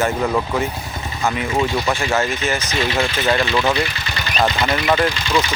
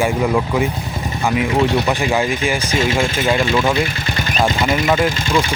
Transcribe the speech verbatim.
গাড়িগুলো লোড করি। আমি ওই যে পাশে গাড়ি রেখে আসছি, ওই ঘরের থেকে গাড়িটা লোড হবে আর ধানের মাঠের প্রস্তুতি